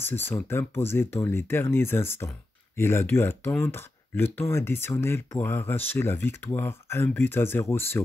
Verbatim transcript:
se sont imposées dans les derniers instants. Il a dû attendre le temps additionnel pour arracher la victoire un but à zéro sur